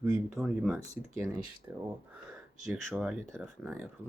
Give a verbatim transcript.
Louis Vuitton liman sit genişti. O Jack Chevalier tarafından yapılmış.